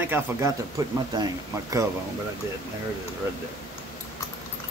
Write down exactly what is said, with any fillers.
I think I forgot to put my thing, my cover on, but I did. There it is right there.